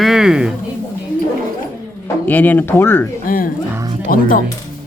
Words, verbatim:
얘는 돌. 응. 아, 돌. 언덕.